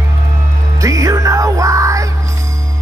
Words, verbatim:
Do you know why?